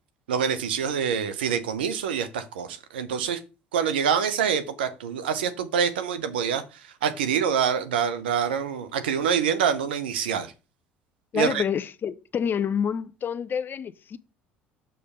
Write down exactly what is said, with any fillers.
los beneficios de fideicomiso y estas cosas. Entonces, cuando llegaban esas épocas, tú hacías tu préstamo y te podías adquirir o dar, dar, dar, adquirir una vivienda dando una inicial. Y el Claro, pero es que tenían un montón de beneficios.